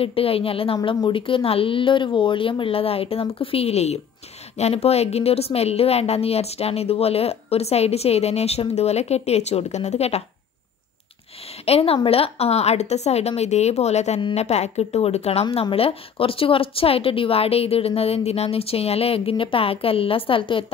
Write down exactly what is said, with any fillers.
ഇട്ട് കഴിഞ്ഞാൽ നമ്മളെ മുടിക്ക് നല്ലൊരു വോളിയം ഉള്ളതായിട്ട് നമുക്ക് ഫീൽ ചെയ്യും. ഞാനിപ്പോൾ എഗ്ഗിൻ്റെ ഒരു സ്മെല്ല് വേണ്ടാന്ന് വിചാരിച്ചിട്ടാണ് ഇതുപോലെ ഒരു സൈഡ് ചെയ്തതിന് ശേഷം ഇതുപോലെ കെട്ടി വെച്ച് കൊടുക്കുന്നത് കേട്ടോ. ഇനി നമ്മൾ അടുത്ത സൈഡും ഇതേപോലെ തന്നെ പാക്ക് ഇട്ട് കൊടുക്കണം. നമ്മൾ കുറച്ച് കുറച്ചായിട്ട് ഡിവൈഡ് ചെയ്തിടുന്നത് എന്തിനാന്ന് വെച്ച് കഴിഞ്ഞാൽ എഗ്ഗിൻ്റെ പാക്ക് എല്ലാ സ്ഥലത്തും എത്താൻ